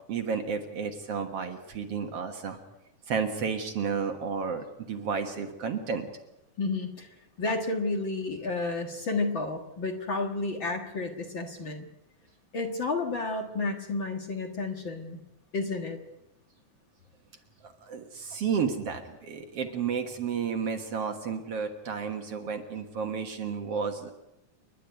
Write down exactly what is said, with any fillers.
even if it's uh, by feeding us uh, sensational or divisive content. Mhm. That's a really uh, cynical but probably accurate assessment. It's all about maximizing attention, isn't it? Seems that way. It makes me miss uh, simpler times when information was